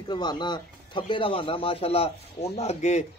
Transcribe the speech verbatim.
करवाना थब्बे दा वाना माशाल्लाह ओना अगे